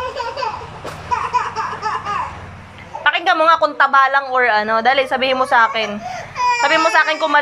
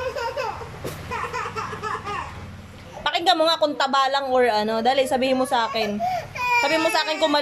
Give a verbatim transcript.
Pakinggan mo nga kung taba lang or ano. Dali, sabihin mo sa akin. Sabihin mo sa akin kung